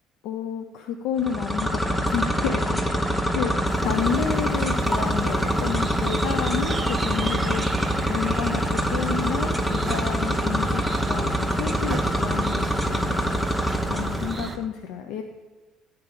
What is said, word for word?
어 그거는 아닌 것 같은데 그 관계라는 게 어떤 그 사람이 조금 뭔가 지금이나 그 사람이 좀 더 소중히 여기는 것이 아닌가 생각은 들어요. 예